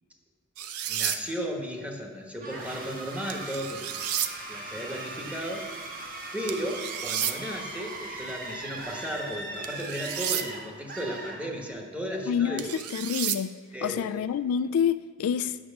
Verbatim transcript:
Nació mi hija, o sea, nació por parto normal, todo como se había planificado, pero cuando nace, yo la me hicieron pasar, porque aparte pero era todo en el contexto de la pandemia, o sea, todo era Ay, lleno no, de... eso es terrible. O sea, de realmente es